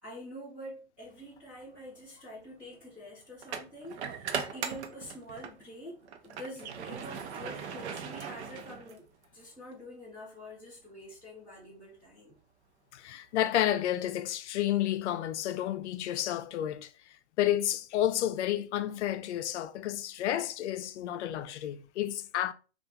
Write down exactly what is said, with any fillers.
I know, but every time I just try to take rest or something, even a small break, this brain of ours pushes me as if I'm just not doing enough or just wasting valuable time. That kind of guilt is extremely common, so don't beat yourself to it. But it's also very unfair to yourself because rest is not a luxury. It's